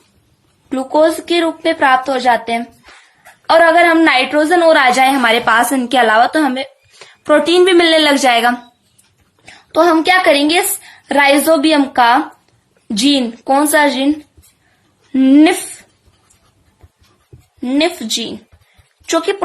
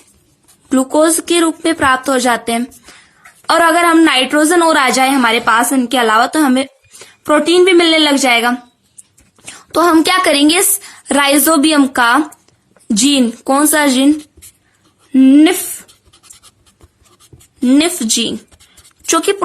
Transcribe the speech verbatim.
Glucose के रूप में प्राप्त हो जाते हैं। और अगर हम नाइट्रोजन और आ जाए हमारे पास इनके अलावा तो हमें प्रोटीन भी मिलने लग जाएगा। तो हम क्या करेंगे, इस राइजोबियम का जीन, कौन सा जीन, निफ निफ जीन, जो कि